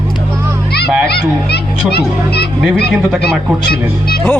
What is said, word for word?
বা একটু ছোট, ডেভিড কিন্তু তাকে মার্ক করছিলেন।